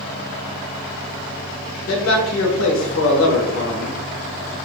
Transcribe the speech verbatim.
Head back to your place for a lover, Tom.